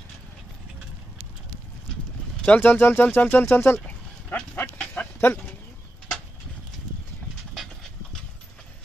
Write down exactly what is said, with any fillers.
चल चल चल चल चल चल चल चल चल